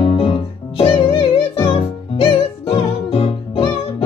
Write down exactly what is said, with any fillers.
Jesus is Lord.